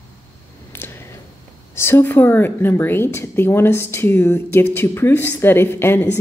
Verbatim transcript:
So for number eight, they want us to give two proofs that if n is